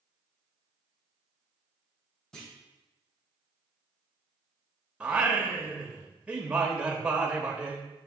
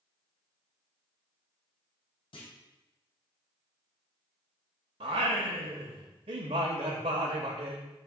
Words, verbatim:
Aye, in my verbale body.